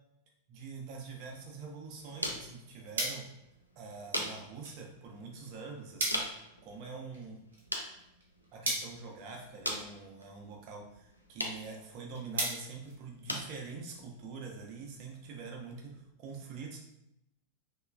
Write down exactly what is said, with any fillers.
de, das diversas revoluções assim, que tiveram uh, na Rússia por muitos anos, assim, como é um, a questão geográfica, é um, é um local que é, foi dominado sempre por diferentes culturas ali, sempre tiveram muitos conflitos